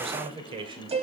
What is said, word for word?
personification